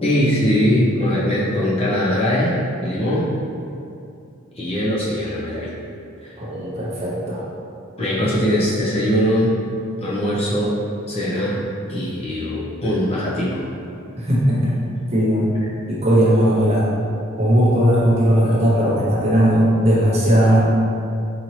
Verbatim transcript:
Y sí, ma- me- con calamari, limón y hielo, sí, una maravilla. Oye, perfecto. Y con eso tienes desayuno, almuerzo, cena y un bajativo. Sí, no. Y oye, hermano, mira, un gusto hablar contigo, la verdad, pero me está tirando demasiada hambre.